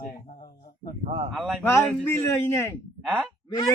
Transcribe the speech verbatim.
আল্লাহ মিলই নাই হ্যাঁ